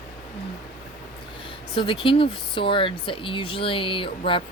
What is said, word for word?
So the King of Swords usually rep